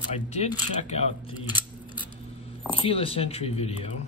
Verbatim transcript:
I did check out the keyless entry video,